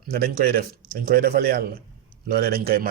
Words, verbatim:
ne dañ koy def dañ koy defal yàlla loolee dañ koy